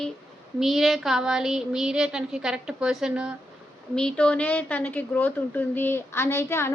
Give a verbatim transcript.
మీరే కావాలి, మీరే తనకి కరెక్ట్ పర్సన్, మీతోనే తనకి గ్రోత్ ఉంటుంది అని అయితే అను